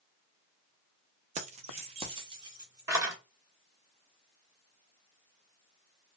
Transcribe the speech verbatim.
(no speech)